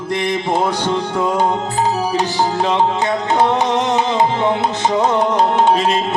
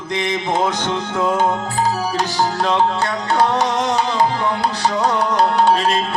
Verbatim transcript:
দেবসুত কৃষ্ণ খ্যাত কংস